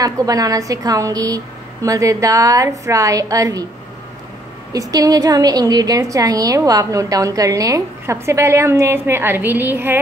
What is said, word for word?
आपको बनाना सिखाऊंगी मज़ेदार फ्राई अरवी। इसके लिए जो हमें इंग्रेडिएंट्स चाहिए वो आप नोट डाउन कर लें। सबसे पहले हमने इसमें अरवी ली है